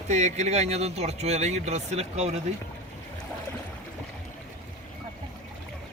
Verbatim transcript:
തേക്കിൽ കഴിഞ്ഞതൊന്ന് തുടച്ചു, അല്ലെങ്കിൽ ഡ്രസ്സിലൊക്കെ അവരത്